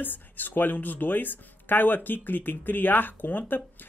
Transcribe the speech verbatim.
escolhe um dos dois. Caiu aqui, clica em criar conta.